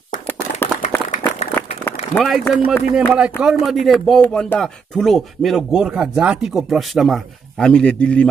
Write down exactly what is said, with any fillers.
मलाई जन्म दिने मलाई कर्म दिने बाउ भन्दा ठुलो मेरो गोर्खा जातिको प्रश्नमा हामीले दिल्लीमा